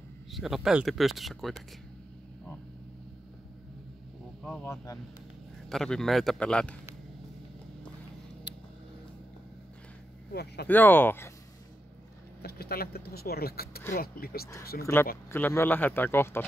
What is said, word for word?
Siellä on pelti pystyssä kuitenkin. No. Tulkaa vaan tänne. Ei tarvi meitä pelätä. Tuossa. Joo. Pitäisikö sitä lähteä tuohon suoralle katsomaan ralliasta? Kyllä, kyllä me lähdetään kohta.